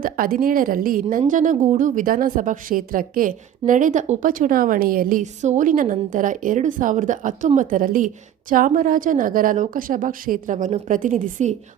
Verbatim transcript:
ಹದಿನೇಳರಲ್ಲಿ ನಂಜನಗೂಡು ವಿಧಾನಸಭಾ ಕ್ಷೇತ್ರಕ್ಕೆ ನಡೆದ ಉಪಚುನಾವಣೆಯಲ್ಲಿ ಸೋಲಿನ ನಂತರ ಎರಡು ಸಾವಿರದ ಹತ್ತೊಂಬತ್ತರಲ್ಲಿ ಚಾಮರಾಜನಗರ ಲೋಕಸಭಾ ಕ್ಷೇತ್ರವನ್ನು ಪ್ರತಿನಿಧಿಸಿ